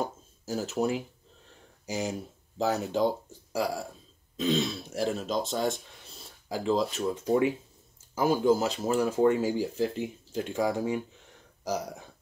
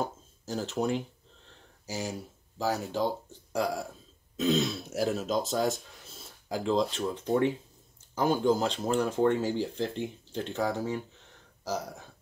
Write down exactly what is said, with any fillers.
in a twenty and buy an adult uh, at an adult size, I'd go up to a forty. I wouldn't go much more than a forty, maybe a fifty, fifty-five I mean. Uh,